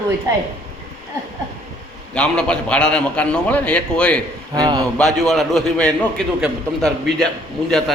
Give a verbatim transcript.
ગામડા પાસે ભાડાના મકાન ન મળે ને એક હોય બાજુવાળા ડોસીભાઈ ન કીધું કે તમ તાર બીજા મુંજાતા